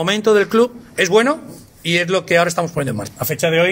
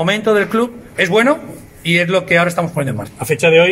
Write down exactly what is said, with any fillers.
El momento del club es bueno y es lo que ahora estamos poniendo en marcha. A fecha de hoy